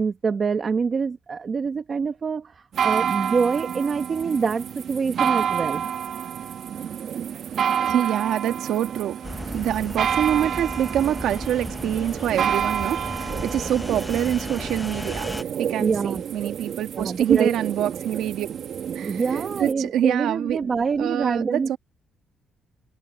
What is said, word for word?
rings the bell. I mean, there is uh, there is a kind of a uh, joy in, I think, in that situation as well. Yeah, that's so true. The unboxing moment has become a cultural experience for everyone now, which is so popular in social media. We can Yeah, see many people yeah, posting their like unboxing video. yeah, Which, if, even yeah, if we, they buy any uh, that's random